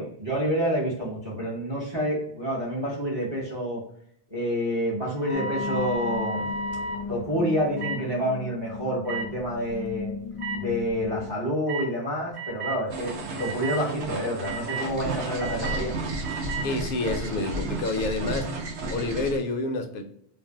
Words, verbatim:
Yo a Oliveira la he visto mucho, pero no sé, claro, también va a subir de peso, eh, va a subir de peso Topuria, dicen que le va a venir mejor por el tema de, de la salud y demás, pero claro, es que Topuria es bajito, ¿eh? O sea, no sé cómo van a hacer la categoría. Y sí, eso es medio complicado, y además Oliveira yo vi unas